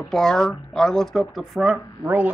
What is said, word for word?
bar, I lift up the front, roll it